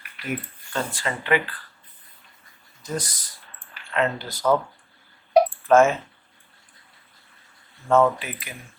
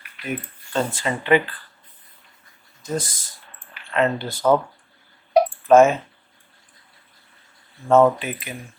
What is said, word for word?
the concentric, this and this up, apply. Now take in